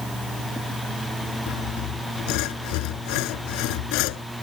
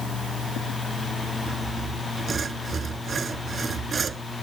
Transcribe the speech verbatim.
(no speech)